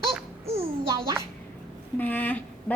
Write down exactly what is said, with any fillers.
E, iya ya. Nah,